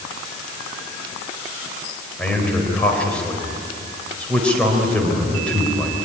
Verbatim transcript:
I entered cautiously, switched on the dimmer of the tube light,